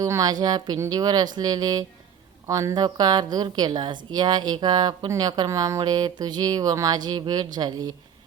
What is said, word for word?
तू माझ्या पिंडीवर असलेले अंधकार दूर केलास. या एका पुण्यकर्मामुळे तुझी व माझी भेट झाली.